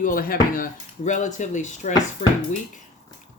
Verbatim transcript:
You all are having a relatively stress-free week.